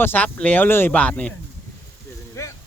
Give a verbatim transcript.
ซับแล้วเลยบาทนี่